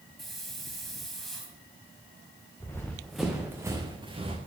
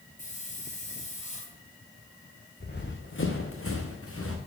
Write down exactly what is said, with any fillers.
(no speech)